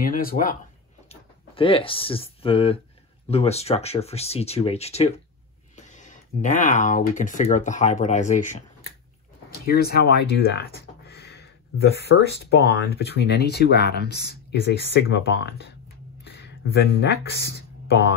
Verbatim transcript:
as well. This is the Lewis structure for C two H two. Now we can figure out the hybridization. Here's how I do that. The first bond between any two atoms is a sigma bond. The next bond